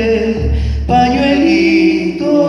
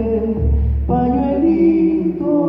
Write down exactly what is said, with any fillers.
pañuelito